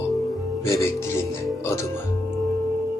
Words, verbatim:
Bebek dilinle adımı